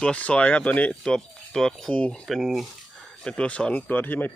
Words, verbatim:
ตัวซอยครับตัวนี้ตัวตัวคูเป็นเป็นตัวสอนตัวที่ไม่